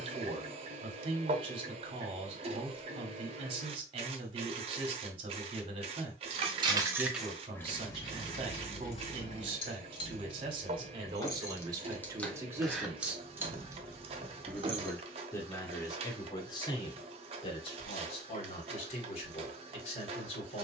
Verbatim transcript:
toward, a thing which is the cause both of the essence and of the existence of a given effect, must differ from such effect both in respect to its essence and also in respect to its existence. Remember that matter is everywhere the same, that its parts are not distinguishable, except insofar